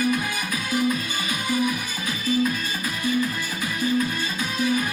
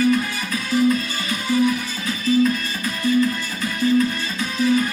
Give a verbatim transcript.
(no speech)